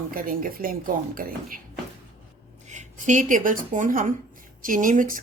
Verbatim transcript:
करेंगे, फ्लेम को ऑन करेंगे। थ्री टेबलस्पून हम चीनी मिक्स